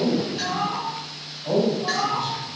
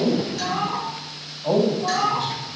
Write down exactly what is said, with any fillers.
Oh.